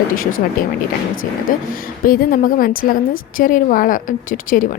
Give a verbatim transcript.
Tissues cut ചെയ്യാൻ വേണ്ടിയിട്ടാണ് use ചെയ്യുന്നത്. അപ്പോൾ ഇത് നമുക്ക് മനസ്സിലാകുന്നത് ചെറിയൊരു വാള ചെരിവാണ്.